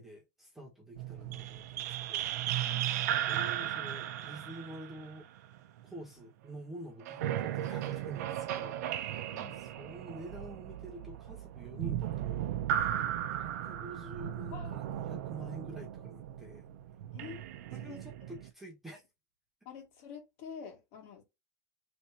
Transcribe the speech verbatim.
でスタートできたらなと思ってますけど、ディズニーワールドコースのものを僕は買ってないんですけど、その値段を見てると家族よにんだとひゃくごじゅうまんからにひゃくまんえんぐらいとかになって、だからちょっときついって。あれ、それってあの